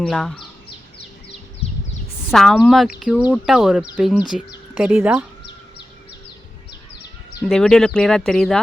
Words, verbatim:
செம்ம க்யூட்டாக ஒரு பிஞ்சு தெரியுதா? இந்த வீடியோவில் கிளியராக தெரியுதா?